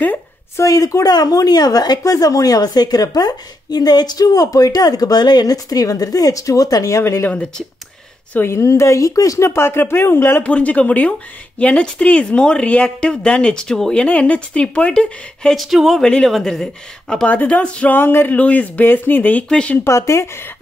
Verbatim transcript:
இருக்குது. ஸோ இது கூட அமோனியாவை எக்வஸ் அமோனியாவை சேர்க்குறப்ப இந்த ஹெச் டூ ஓ போயிட்டு அதுக்கு பதிலாக என்ஹெச் த்ரீ வந்துடுது, ஹெச் டூ ஓ தனியாக வெளியில் வந்துடுச்சு. ஸோ இந்த ஈக்குவேஷனை பார்க்குறப்பே உங்களால் புரிஞ்சிக்க முடியும் NH three is more reactive than H two ஓ. ஏன்னா என்ஹெச் த்ரீ போயிட்டு ஹெச் டூ ஓ வெளியில் வந்துடுது. அப்போ அதுதான் ஸ்ட்ராங்கர் லூயிஸ் பேஸ்னு இந்த ஈக்குவேஷன் பார்த்தே